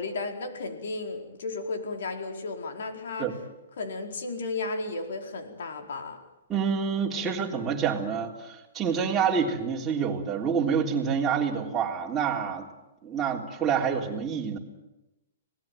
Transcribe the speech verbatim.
力的，那肯定就是会更加优秀嘛。那他是。可能竞争压力也会很大吧？嗯，其实怎么讲呢？竞争压力肯定是有的，如果没有竞争压力的话，那那出来还有什么意义呢？